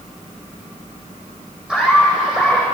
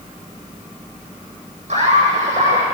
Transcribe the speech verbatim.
(no speech)